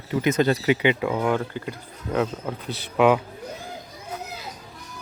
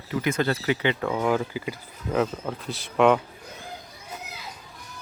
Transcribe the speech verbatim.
activities such as cricket or cricket or fish spa